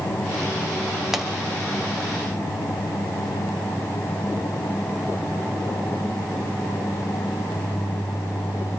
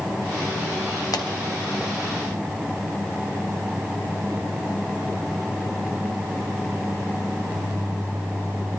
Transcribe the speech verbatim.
(no speech)